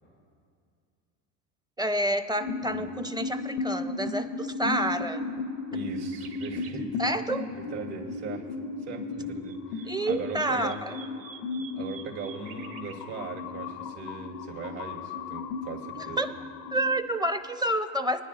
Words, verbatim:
É, tá, tá no continente africano, deserto do Saara, Isso, perfeito. certo? Letra D, certo, certo, letra D. Agora eu vou Eita! pegar, agora eu vou pegar um da sua área, que eu acho que você, você vai errar isso, tenho quase certeza. Ai, tomara que não, senão vai